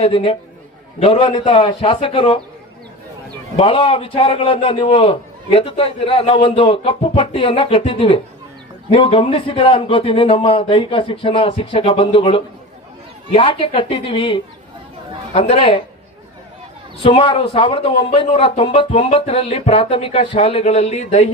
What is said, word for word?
ಇದ್ದೀನಿ. ಗೌರವಾನ್ವಿತ ಶಾಸಕರು, ಬಹಳ ವಿಚಾರಗಳನ್ನ ನೀವು ಎತ್ತುತ್ತಾ ಇದ್ದೀರಾ. ನಾವೊಂದು ಕಪ್ಪು ಪಟ್ಟಿಯನ್ನ ಕಟ್ಟಿದ್ದೀವಿ, ನೀವು ಗಮನಿಸಿದ್ದೀರಾ ಅನ್ಕೋತೀನಿ. ನಮ್ಮ ದೈಹಿಕ ಶಿಕ್ಷಣ ಶಿಕ್ಷಕ ಬಂಧುಗಳು ಯಾಕೆ ಕಟ್ಟಿದ್ದೀವಿ ಅಂದರೆ, ಸುಮಾರು ಸಾವಿರದ ಒಂಬೈನೂರ ತೊಂಬತ್ತೊಂಬತ್ತರಲ್ಲಿ ಪ್ರಾಥಮಿಕ ಶಾಲೆಗಳಲ್ಲಿ ದೈಹಿಕ